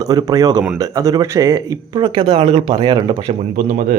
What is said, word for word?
ഒരു പ്രയോഗമുണ്ട്. അതൊരു പക്ഷേ ഇപ്പോഴൊക്കെ അത് ആളുകൾ പറയാറുണ്ട്, പക്ഷേ മുൻപൊന്നും അത്